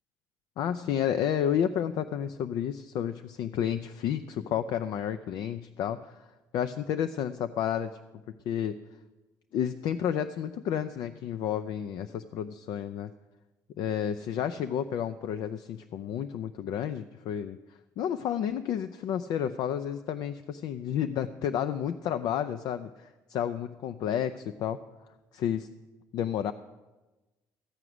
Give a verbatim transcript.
Ah, sim, é, é, eu ia perguntar também sobre isso, sobre, tipo assim, cliente fixo, qual que era o maior cliente e tal. Eu acho interessante essa parada, tipo, porque exi- tem projetos muito grandes, né, que envolvem essas produções, né? É, você já chegou a pegar um projeto assim, tipo, muito, muito grande, que foi. Não, não falo nem no quesito financeiro, eu falo às vezes também, tipo assim, de da- ter dado muito trabalho, sabe? De ser algo muito complexo e tal. Que vocês demoraram.